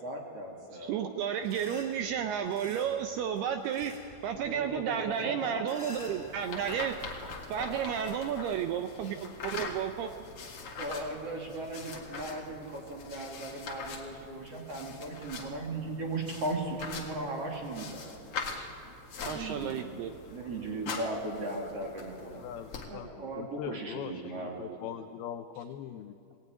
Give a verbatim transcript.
سوخت داره گرون میشه حوالا صحبت داری. من فکر کنم تو دغدغه مردم رو داری، دغدغه فقر مردم رو داری. بابا خب بابا داشت من اگه میخواستم دغدغه مردم رو باشم تمیز کنی که میکنم دیگه یه مشت تام سوخت میکنم همش نمیدارم ماشاءالله. یک دو اینجوری باید به دغدغه میکنم باشی شدی بازی را کنی